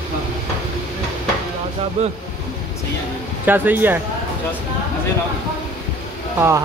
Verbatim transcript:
साहब क्या सही है? हाँ